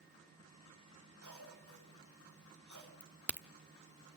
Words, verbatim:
(no speech)